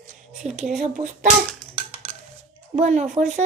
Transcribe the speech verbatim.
Si quieres apostar. Bueno, fuerza